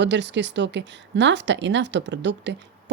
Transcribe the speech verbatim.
господарські стоки, нафта і нафтопродукти,